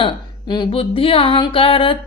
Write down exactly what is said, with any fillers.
बुद्धी अहंकार